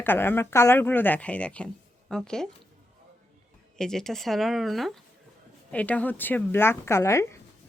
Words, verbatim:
Colour, আমরা কালারগুলো দেখাই দেখেন। ওকে, এই যেটা সালোয়ার ওড়না, এটা হচ্ছে ব্ল্যাক কালার,